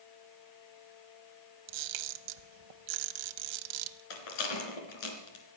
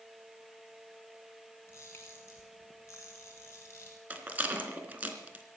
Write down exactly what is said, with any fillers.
(no speech)